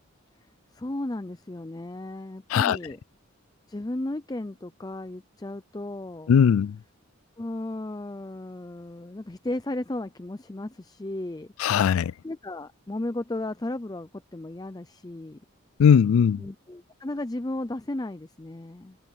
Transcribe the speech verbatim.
そうなんですよね。やっぱはい。り、自分の意見とか言っちゃうと、うん。うーん、なんか否定されそうな気もしますし、はい。なんか揉め事がトラブルが起こっても嫌だし、うんうん。うんうん、なかなか自分を出せないですね。